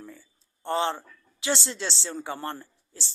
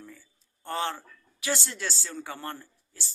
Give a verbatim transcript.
में, और जैसे जैसे उनका मन